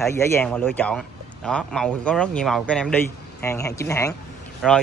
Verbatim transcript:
thể dễ dàng mà lựa chọn. Đó, màu thì có rất nhiều màu các anh em đi, hàng hàng chính hãng. Rồi